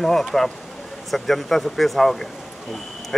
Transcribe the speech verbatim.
हो तो आप सब जनता से पेश आओगे।